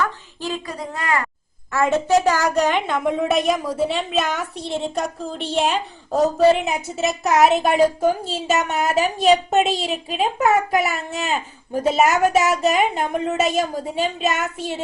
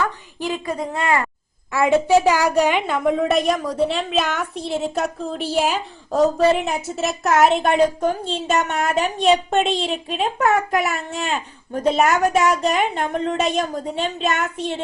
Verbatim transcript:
இருக்குதுங்க. அடுத்ததாக நம்மளுடைய முதனம் ராசியில் இருக்கக்கூடிய ஒவ்வொரு நட்சத்திரக்காரர்களுக்கும் இந்த மாதம் எப்படி இருக்குன்னு பார்க்கலாங்க. முதலாவதாக நம்மளுடைய முதனம் ராசியில்